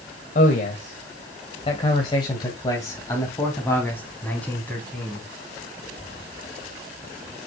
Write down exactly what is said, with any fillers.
Oh yes. That conversation took place on the fourth of August, nineteen thirteen.